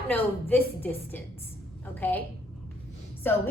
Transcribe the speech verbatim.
know this distance, okay? So we